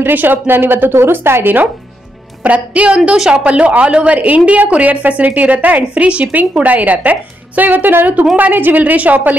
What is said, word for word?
Jewellery shop ನಾನು ಇವತ್ತು ತೋರಿಸ್ತಾ ಇದ್ದೀನೋ ಪ್ರತಿಯೊಂದು ಶಾಪ್ ಅಲ್ಲೂ all over India courier facility ಇರುತ್ತೆ ಅಂಡ್ ಫ್ರೀ ಶಿಪ್ಪಿಂಗ್ ಕೂಡ ಇರುತ್ತೆ. ಸೊ ಇವತ್ತು ನಾನು ತುಂಬಾನೇ ಜ್ಯುವೆಲರಿ ಶಾಪ್ ಅಲ್ಲಿ